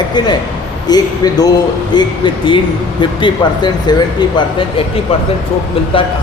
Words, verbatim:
कि नहीं, एक पे दो, एक पे तीन, fifty percent, seventy percent, eighty percent छूट मिलता है।